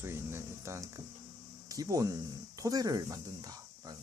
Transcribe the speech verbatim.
수 있는 일단 그 기본 토대를 만든다라는